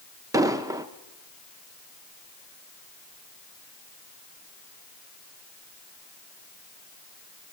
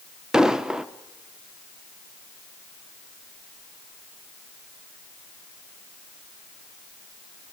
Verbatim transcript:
(no speech)